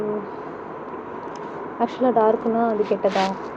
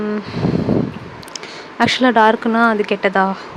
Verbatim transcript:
ஆக்சுவலாக டார்க்குனா அது கெட்டதா?